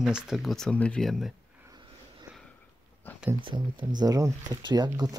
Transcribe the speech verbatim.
z tego co my wiemy. A ten cały tam zarządca, czy jak go tam